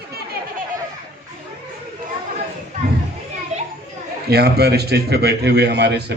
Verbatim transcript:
यहाँ पर स्टेज पे बैठे हुए हमारे